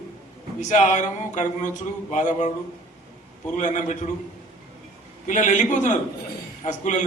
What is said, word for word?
విషాహారము, కడుపు నొచ్చుడు, బాధపడు, పురుగులు అన్నం పెట్టుడు, పిల్లలు వెళ్ళిపోతున్నారు ఆ స్కూళ్ళలో